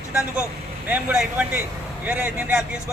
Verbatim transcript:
ఇచ్చినందుకు మేము కూడా ఇటువంటి వేరే నిర్ణయాలు తీసుకో